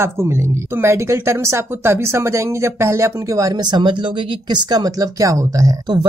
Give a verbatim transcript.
आपको मिलेंगी। तो मेडिकल टर्म्स आपको तभी समझ आएंगे जब पहले आप उनके बारे में समझ लोगे कि किसका मतलब क्या होता है। तो